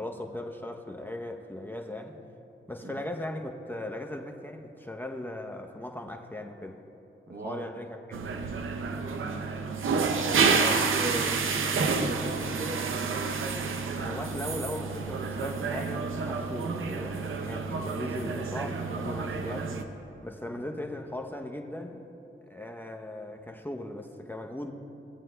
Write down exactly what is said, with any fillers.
دراسة وكده بشتغل في الأجازة في الأجازة يعني. بس في الأجازة يعني كنت الأجازة اللي فاتت يعني كنت شغال في مطعم أكل يعني وكده. الحوار يعني كان في الأول أول بس لما نزلت لقيت الحوار سهل جدا آه كشغل، بس كمجهود